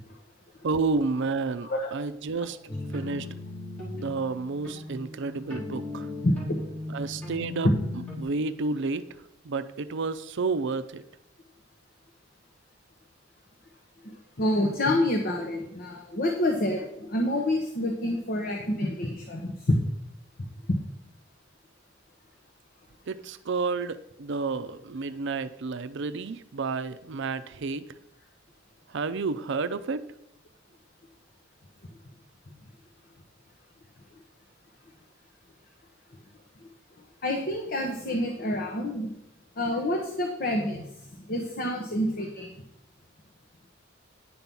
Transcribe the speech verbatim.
Oh man, I just finished the most incredible book. I stayed up way too late, but it was so worth it. Oh, tell me about it. Uh, what was it? I'm always looking for recommendations. It's called The Midnight Library by Matt Haig. Have you heard of it? I think I've seen it around. Uh, what's the premise? It sounds intriguing.